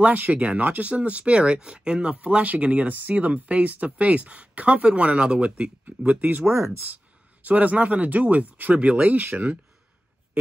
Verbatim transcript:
flesh again, not just in the spirit, in the flesh again. You're going to see them face to face. Comfort one another with the with these words. So it has nothing to do with tribulation.